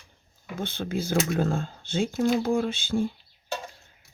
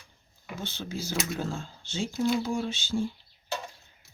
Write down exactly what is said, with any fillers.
або собі зроблю на житньому борошні.